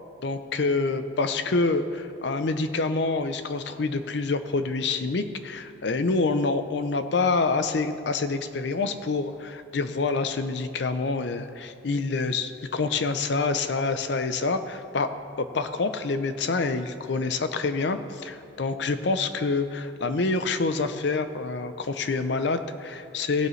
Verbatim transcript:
Donc, euh, parce que un médicament est construit de plusieurs produits chimiques, et nous, on n'a on n'a pas assez, assez d'expérience pour dire, voilà, ce médicament, euh, il, euh, il contient ça, ça, ça et ça. Par, par contre, les médecins, ils connaissent ça très bien. Donc, je pense que la meilleure chose à faire, euh, quand tu es malade, c'est